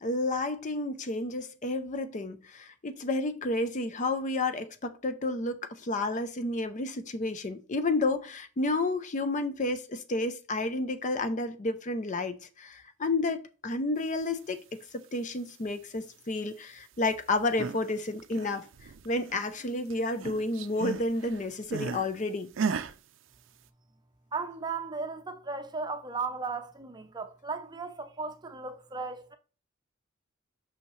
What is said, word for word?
Lighting changes everything. It's very crazy how we are expected to look flawless in every situation, even though no human face stays identical under different lights. And that unrealistic expectations makes us feel like our effort isn't enough when actually we are doing more than the necessary already. And then there is the pressure of long lasting makeup. Like we are supposed to look fresh,